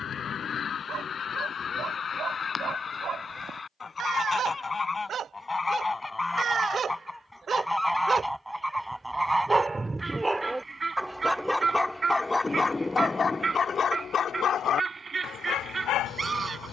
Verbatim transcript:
(no speech)